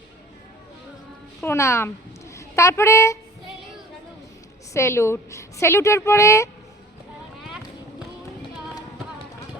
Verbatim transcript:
প্রণাম। তারপরে স্যালুট। স্যালুটের পরে